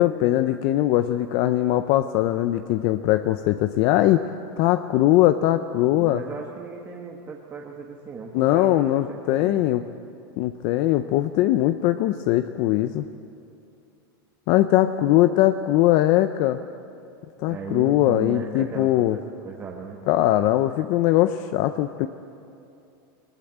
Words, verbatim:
Pena de quem não gosta de carne mal passada, né? De quem tem um preconceito assim, ai, tá crua, tá crua. Mas eu acho que ninguém tem tanto preconceito assim, não. Não, não tem, não tem, o povo tem muito preconceito por isso. Ai, tá crua, tá crua, é, cara. Tá é, crua, e tipo, caramba, fica um negócio chato.